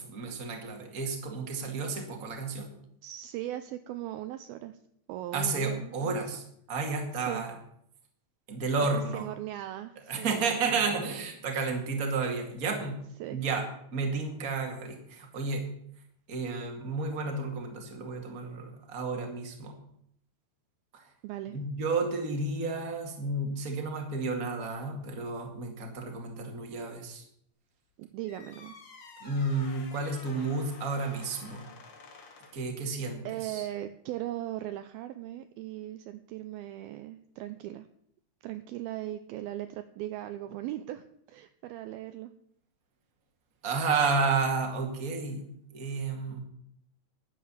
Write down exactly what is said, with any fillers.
Me suena clave. Es como que salió hace poco la canción. Sí, hace como unas horas o un Hace día, tal vez. horas. Ah, ya Sí, está del recién horno. horneada, sí, Está calentita todavía. Ya, sí. ya, me tinca, Gaby. Oye, eh, muy buena tu recomendación. Lo voy a tomar ahora mismo. Vale. Yo te diría, mm, sé que no me has pedido nada, ¿eh? Pero me encanta recomendar no llaves. Dígame nomás. Mm, ¿cuál es tu mood ahora mismo? ¿Qué, qué sientes? Eh, quiero relajarme y sentirme tranquila. Tranquila y que la letra diga algo bonito para leerlo. Ah, ok. Em,